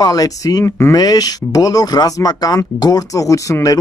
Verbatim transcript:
պալեցին մեր բոլոր ռազմական գործողություններում